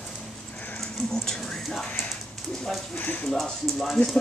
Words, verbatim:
Not to read. Now, we'd like to people to ask you lines